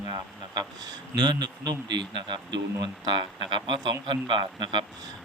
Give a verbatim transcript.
งามนะครับเนื้อหนึบนุ่มดีนะครับดูนวลตานะครับเอา สองพัน บาทนะครับ